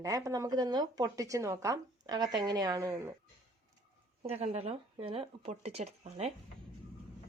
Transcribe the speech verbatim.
അപ്പൊ നമുക്കിതൊന്ന് പൊട്ടിച്ച് നോക്കാം അകത്ത് എങ്ങനെയാണ് എന്ന്. ഇതൊക്കെ ഉണ്ടല്ലോ ഞാൻ പൊട്ടിച്ചെടുത്തതാണേ.